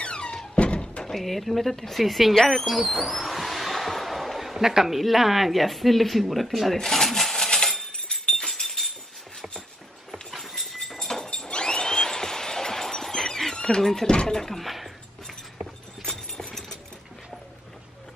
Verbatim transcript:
Pero, métate. Sí, sin llave, como... La Camila, ya se le figura que la dejamos. Traigo bien cerca la cámara.